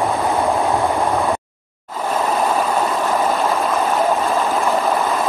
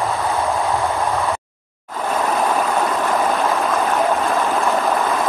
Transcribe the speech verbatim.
(no speech)